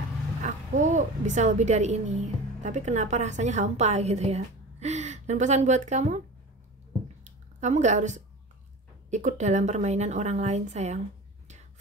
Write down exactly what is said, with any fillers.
aku bisa lebih dari ini, tapi kenapa rasanya hampa gitu ya. Dan pesan buat kamu, kamu gak harus ikut dalam permainan orang lain sayang.